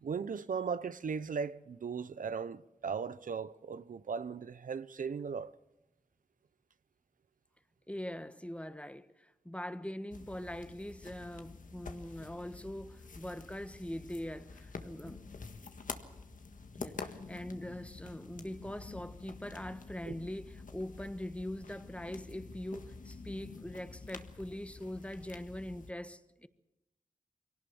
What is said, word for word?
Going to supermarkets lanes like those around Tower Chowk or Gopal Mandir helps saving a lot. Yes, you are right. Bargaining politely is uh, mm, also workers here there. Uh, Yes, and uh, so because shopkeeper are friendly, open, reduce the price if you speak respectfully, shows the genuine interest.